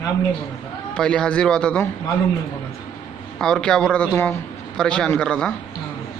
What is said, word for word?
नाम नहीं बोला था। पहले हाजिर हुआ था तो मालूम नहीं बोला था। और क्या बोल रहा था, तुम्हारा परेशान कर रहा था?